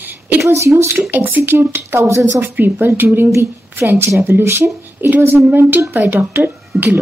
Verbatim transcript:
It was used to execute thousands of people during the French Revolution. It was invented by Doctor Guillot.